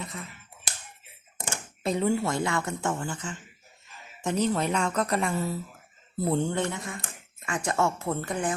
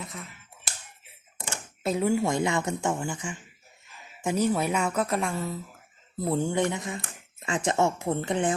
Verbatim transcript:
นะคะไปลุ้นหวยลาวกันต่อนะคะตอนนี้หวยลาวก็กำลังหมุนเลยนะคะอาจจะออกผลกันแล้ว